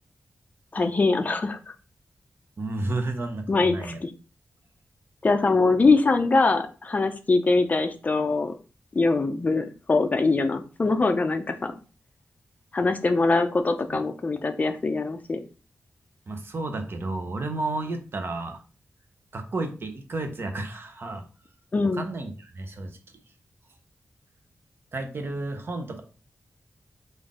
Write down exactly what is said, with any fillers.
大変やな。うん、そんなことないよ。毎月。じゃあさ、もう B さんが話聞いてみたい人を呼ぶ方がいいよな。その方がなんかさ、話してもらうこととかも組み立てやすいやろうし。まあそうだけど、俺も言ったら、学校行っていっかげつやから、わかんうん。ないんだよね、正直。書いてる本とか